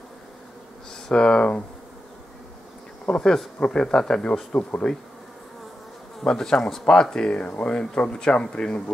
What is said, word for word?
să folosesc proprietatea biostupului. Mă duceam în spate, o introduceam prin